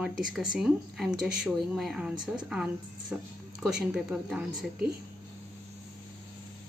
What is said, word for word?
Not discussing, I'm just showing my answers, answer question paper with the answer key.